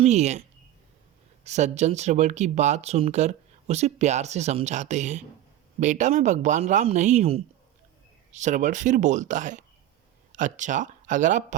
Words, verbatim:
ही है। सज्जन श्रवण की बात सुनकर उसे प्यार से समझाते हैं। बेटा मैं भगवान राम नहीं हूँ। श्रवण फिर बोलता है, अच्छा अगर आप